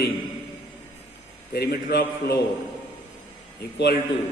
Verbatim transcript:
perimeter of floor equal to